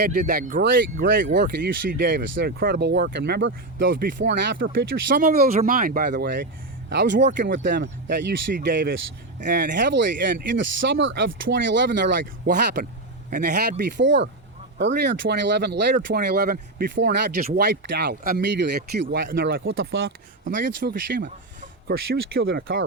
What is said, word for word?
Did that great, great work at U C Davis. They're incredible work. And remember those before and after pictures? Some of those are mine, by the way. I was working with them at U C Davis and heavily. And in the summer of twenty eleven, they're like, what happened? And they had before, earlier in twenty eleven, later twenty eleven, before and after, just wiped out immediately, acute wipe. And they're like, what the fuck? I'm like, it's Fukushima. Of course, she was killed in a car